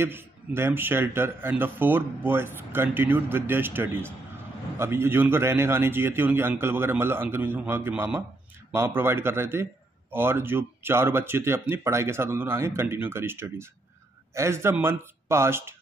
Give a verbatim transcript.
gave them shelter and the four boys continued with their studies. अभी जो उनको रहने खाने चाहिए थे उनके अंकल वगैरह, मतलब अंकल वहाँ के मामा मामा प्रोवाइड कर रहे थे, और जो चारों बच्चे थे अपनी पढ़ाई के साथ उन्होंने आगे कंटिन्यू करी studies. As the month past